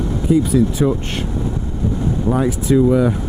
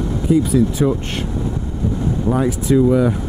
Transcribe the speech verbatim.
keeps in touch, likes to uh,